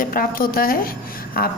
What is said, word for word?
प्राप्त होता है। आप